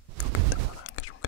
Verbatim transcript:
여기 때문에 하는 게 좋겠다.